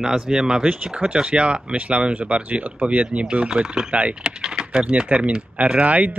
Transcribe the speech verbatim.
nazwie ma wyścig, chociaż ja myślałem, że bardziej odpowiedni byłby tutaj pewnie termin rajd.